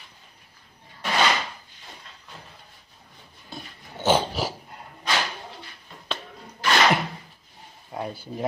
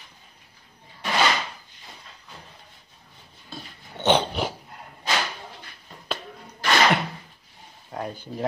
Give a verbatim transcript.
Rồi, xin